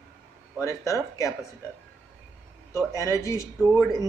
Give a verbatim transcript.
और इस तरफ कैपेसिटर। तो एनर्जी स्टोर्ड इन